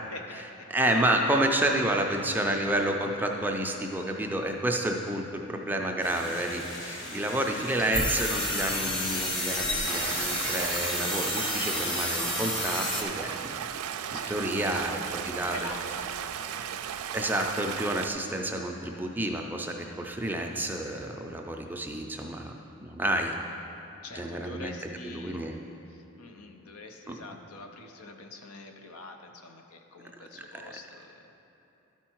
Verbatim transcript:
Eh, ma come ci arriva la pensione a livello contrattualistico, capito? E questo è il punto, il problema grave, vedi? I lavori freelance non ti danno un minimo di garanzia, mentre il lavoro d'ufficio permane un contratto che in teoria ecco, ti dà esatto, in più un'assistenza contributiva, cosa che col freelance eh, o lavori così, insomma, non hai Certo, generalmente, capito? dovresti, Quindi mm, dovresti mm, esatto, aprirti una pensione privata, insomma, che comunque ha il suo costo. e-